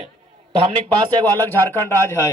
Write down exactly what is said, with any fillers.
तो हमने के पास एगो अलग झारखंड राज्य है।